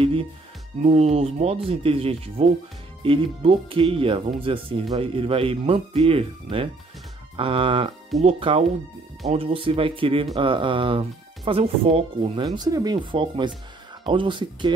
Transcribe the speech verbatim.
ele, nos modos inteligentes de voo, ele bloqueia, vamos dizer assim, ele vai, ele vai manter, né, a, o local onde você vai querer a, a fazer o foco, né? Não seria bem o foco, mas onde você quer